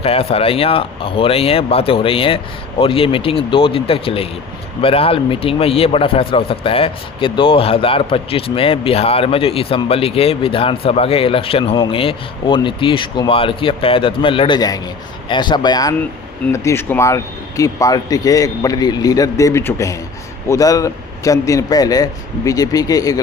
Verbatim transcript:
कयास आराइयाँ हो रही हैं, बातें हो रही हैं और ये मीटिंग दो दिन तक चलेगी। बहरहाल मीटिंग में ये बड़ा फैसला हो सकता है कि दो हज़ार पच्चीस में बिहार में जो असेंबली के विधानसभा के इलेक्शन होंगे वो नीतीश कुमार की क़यादत में लड़े जाएंगे। ऐसा बयान नीतीश कुमार की पार्टी के एक बड़े लीडर दे भी चुके हैं। उधर चंद दिन पहले बीजेपी के एक